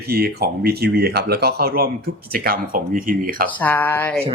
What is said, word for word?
พี ของ วี ที วี ครับแล้วก็เข้าร่วมทุกกิจกรรมของ วี ที วี ครับใช่